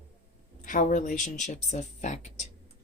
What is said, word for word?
how relationships affect